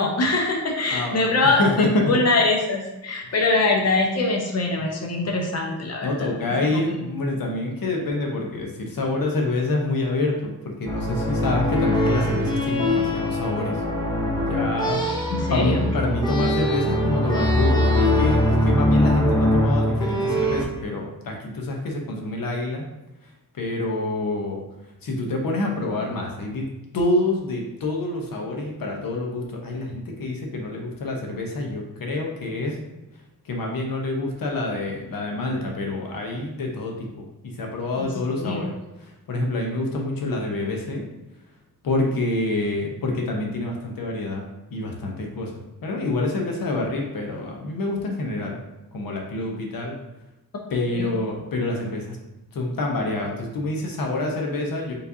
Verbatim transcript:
Ah, No he bueno. probado ninguna de esas, pero la verdad es que me suena, me suena interesante, la No, verdad. toca Así ahí, como, bueno, también que depende, porque si el sabor a cerveza es muy abierto, porque no sé si sabes que también que las cervezas tienen demasiados sabores. Ya, ¿en para mí, serio? para mí tomar cerveza es como tomar jugo. Y es que, es que más bien la gente no ha tomado diferentes cervezas, pero aquí tú sabes que se consume el águila, pero si tú te pones a probar más, hay de todos, de todos los sabores y para todos los gustos. Hay la gente que dice que no le gusta la cerveza, y yo creo que es que más bien no le gusta la de, la de Malta, pero hay de todo tipo y se ha probado ¿En de todos los sabores. serio? Por ejemplo, a mí me gusta mucho la de B B C porque, porque también tiene bastante variedad y bastantes cosas. Bueno, igual es cerveza de barril, pero a mí me gusta en general, como la Club y tal, Ok. pero, pero las cervezas son tan variadas. Entonces tú me dices sabor a cerveza, yo